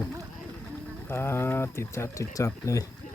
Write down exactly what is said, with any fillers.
ปลาติดจัดติดจัดเลย